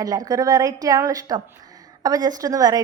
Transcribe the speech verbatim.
എല്ലാവർക്കും ഒരു വെറൈറ്റി ആണല്ലോ ഇഷ്ടം. അപ്പോൾ ജസ്റ്റ് ഒന്ന് വെറൈറ്റി